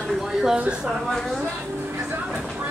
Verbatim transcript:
Close.